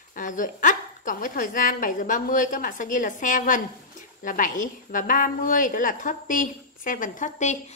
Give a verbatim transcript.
À, rồi Ất cộng với thời gian bảy giờ ba mươi các bạn sẽ ghi là seven là bảy và ba mươi đó là thirty, seven thirty.